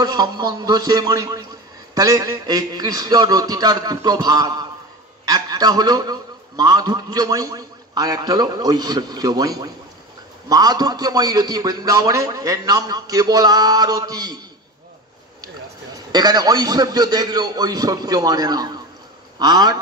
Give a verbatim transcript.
সম্বন্ধ সে মনে। তাহলে এই কৃষ্ণ রতিটার দুটো ভাগ, একটা হলো মাধুর্যময়ী আর একটা হলো ঐশ্বর্যময়ী। মাধুর্যময়ী রতি বৃন্দাবনে এর নাম কেবলারতি। এখানে ঐশ্বর্য দেখলো ঐশ্বর্য মানে না। আর